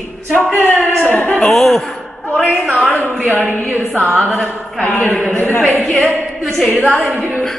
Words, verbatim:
ഓ കുറെ നാൾ കൂടിയാണ് ഈ ഒരു സാധനം കൈയെടുക്കുന്നത്. ഇതിപ്പോ എനിക്ക് ഇത് വെച്ച് എഴുതാതെ എനിക്കൊരു